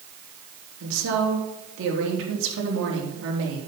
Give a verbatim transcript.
And so the arrangements for the morning are made.